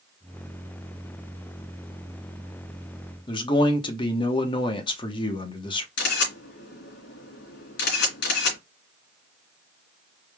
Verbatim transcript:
There's going to be no annoyance for you under this.